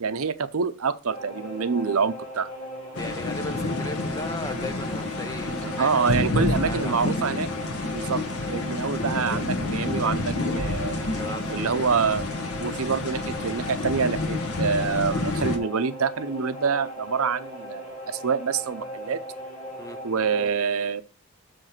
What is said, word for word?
يعني هي كطول اكتر تقريبا من العمق بتاعها. يعني غالبا اسكندريه كلها دايما هتلاقي اه يعني كل الاماكن المعروفه هناك بالظبط. من اول بقى عندك ميامي وعندك اللي هو وفي برضه ناحيه الناحيه الثانيه ناحيه خالد بن الوليد. ده خالد بن الوليد ده عباره عن اسواق بس ومحلات و